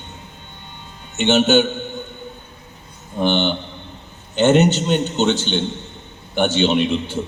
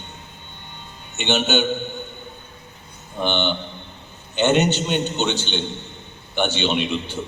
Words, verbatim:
এই গানটার অ্যারেঞ্জমেন্ট করেছিলেন কাজী অনিরুদ্ধ।